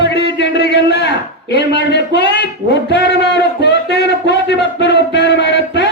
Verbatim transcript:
ಜನರಿಗೆಲ್ಲ ಏನ್ ಮಾಡ್ಬೇಕು? ಉದ್ಧಾರ ಮಾಡೋ ಕೋಟ್ಯಾನ ಕೋಟಿ ಭಕ್ತರು ಉದ್ಧಾರ ಮಾಡತ್ತ